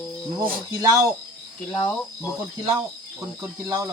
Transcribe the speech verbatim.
มึงคนขี้เหล้ากินเหล้ามึงคนขี้เหล้าคนคนกินเหล้า